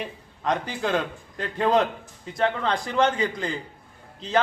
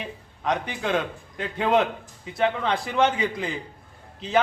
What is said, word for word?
आरती करत ते ठेवत तिच्याकडून आशीर्वाद घेतले की या